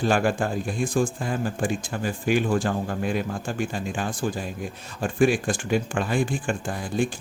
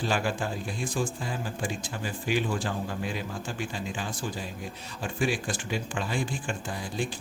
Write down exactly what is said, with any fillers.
लगातार यही सोचता है मैं परीक्षा में फेल हो जाऊंगा, मेरे माता पिता निराश हो जाएंगे, और फिर एक स्टूडेंट पढ़ाई भी करता है लेकिन